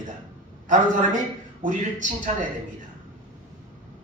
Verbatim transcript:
다른 사람이 우리를 칭찬해야 됩니다.